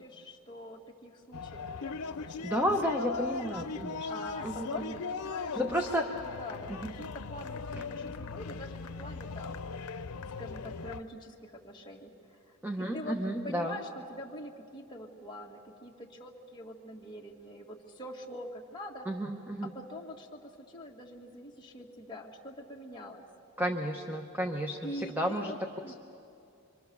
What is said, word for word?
Да, да, я понимаю, конечно. Ну просто... Скажем так, романтических отношений. Угу, и ты вот угу, понимаешь, да. что у тебя были какие-то вот планы, какие-то четкие вот намерения, и вот все шло как надо, угу, угу. а потом вот что-то случилось, даже не зависящее от тебя, что-то поменялось. Конечно, конечно, И, всегда и может вот такое...